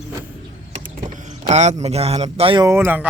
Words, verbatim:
At maghahanap tayo ng